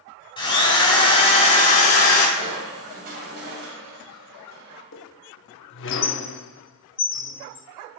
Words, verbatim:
(no speech)